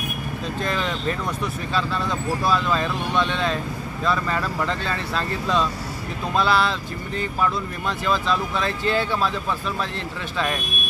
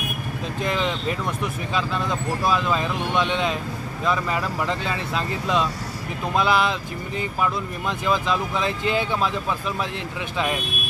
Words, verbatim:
त्यांचे भेटवस्तू स्वीकारतानाचा फोटो आज व्हायरल होऊ आलेला आहे। त्यावर मॅडम भडकले आणि सांगितलं की तुम्हाला चिमणी पाडून विमानसेवा चालू करायची आहे का माझं पर्सनल माझी इंटरेस्ट आहे।